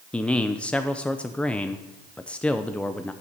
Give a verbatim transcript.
He named several sorts of grain, but still the door would not